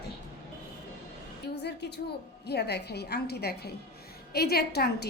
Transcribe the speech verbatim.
ইউজের কিছু ইয়া দেখাই, আংটি দেখাই। এই যে একটা আংটি,